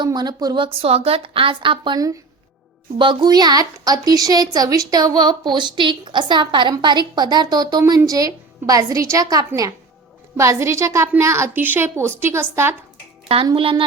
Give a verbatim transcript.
मनपूर्वक स्वागत। आज आपण बघूयात अतिशय चविष्ट व पौष्टिक असा पारंपरिक पदार्थ तो म्हणजे बाजरीच्या कापण्या। बाजरीच्या कापण्या अतिशय पौष्टिक असतात। लहान मुलांना